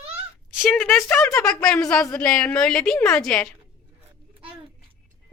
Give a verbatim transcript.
Şimdi de son tabaklarımızı hazırlayalım. Öyle değil mi Hacer?